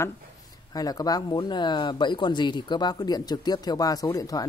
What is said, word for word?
hay là các bác muốn bẫy con gì thì các bác cứ điện trực tiếp theo ba số điện thoại